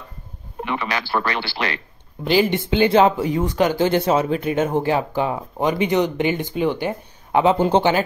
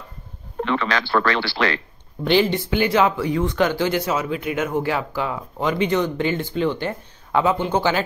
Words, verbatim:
New commands for Braille display. Braille display जो आप use करते हो, जैसे ऑर्बिट रीडर हो गया आपका, और भी जो ब्रेल डिस्प्ले होते हैं, अब आप उनको कनेक्ट